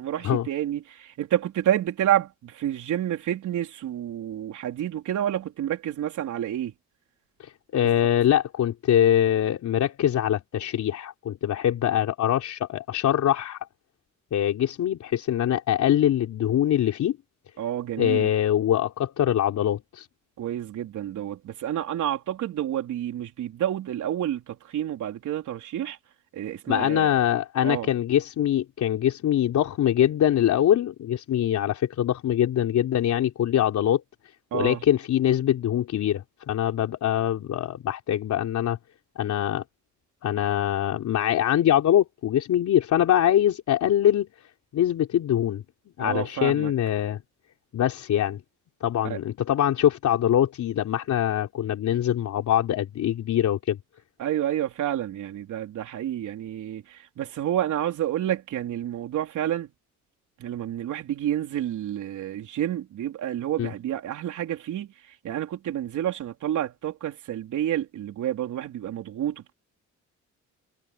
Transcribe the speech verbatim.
ما بروحش تاني. انت كنت طيب بتلعب في الجيم فتنس وحديد وكده، ولا كنت مركز مثلا على ايه؟ أه لا، كنت آه، مركز على التشريح. كنت بحب أر- أرش أشرح آه، جسمي بحيث إن أنا أقلل الدهون اللي فيه اه جميل. آه، وأكتر العضلات. كويس جدا دوت. بس انا انا اعتقد هو بي مش بيبداوا الاول تضخيم وبعد كده ترشيح. إيه ما أنا اسمها؟ أنا اه. كان جسمي كان جسمي ضخم جدا الأول. جسمي على فكرة ضخم جدا جدا، يعني كلي عضلات، اه. ولكن في نسبة دهون كبيرة. فأنا ببقى ب- بحتاج بقى إن أنا أنا انا مع عندي عضلات وجسمي كبير، فانا بقى عايز اقلل نسبة الدهون اه علشان فاهمك. آه، بس يعني طبعا انت طبعا شفت عضلاتي لما احنا كنا بننزل مع بعض قد ايه كبيرة وكده. ايوه ايوه فعلا، يعني ده ده حقيقي يعني. بس هو انا عاوز اقول لك يعني الموضوع فعلا لما من الواحد بيجي ينزل آه، الجيم بيبقى اللي هو مم. بي- بي- احلى حاجه فيه. يعني انا كنت بنزله عشان اطلع الطاقه السلبيه اللي جوايا، برضه الواحد بيبقى مضغوط